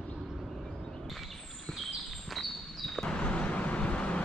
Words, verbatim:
(no speech)